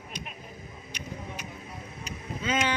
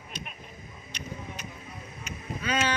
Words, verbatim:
Mm.